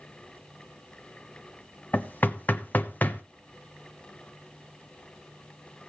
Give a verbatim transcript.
(no speech)